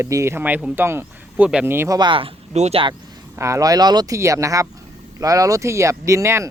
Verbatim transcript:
ดีทำไมผมต้องพูดแบบนี้เพราะว่าดูจากรอยล้อรถที่เหยียบนะครับรอยล้อรถที่เหยียบดินแน่น